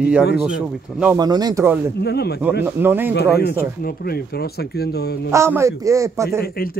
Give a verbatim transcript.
Sì, arrivo forse... subito. No, ma non entro al... No, no, ma no, non entro guarda, al... Non ho problemi, però stanno chiudendo... Non ah, ma è, è, pater... è, è il